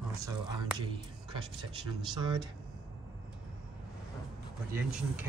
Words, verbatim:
Also R and G crash protection on the side. Got the engine